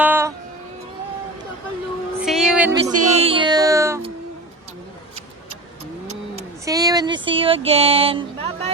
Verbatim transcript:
See you when we see you. See you when we see you again. Bye-bye.